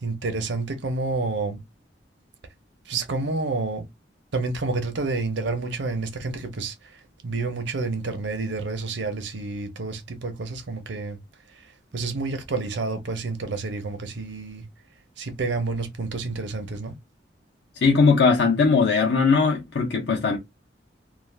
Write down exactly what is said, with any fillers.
interesante cómo, pues cómo también como que trata de indagar mucho en esta gente que pues vive mucho del internet y de redes sociales y todo ese tipo de cosas, como que pues es muy actualizado, pues siento la serie, como que sí, sí pegan buenos puntos interesantes, ¿no? Sí, como que bastante moderno, ¿no? Porque pues también